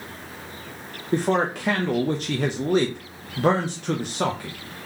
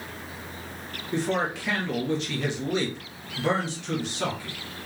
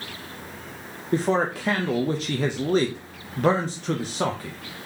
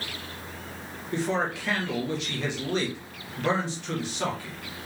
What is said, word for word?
before a candle which he has lit burns through the socket.